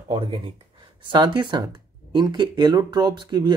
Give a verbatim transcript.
Organic. साथ ही साथ इनके एलोट्रॉप्स की भी